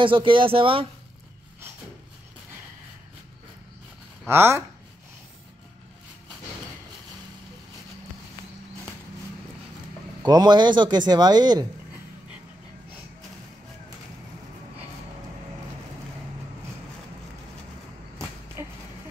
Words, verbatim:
¿Eso que ya se va? ¿Ah? ¿Cómo es eso que se va a ir?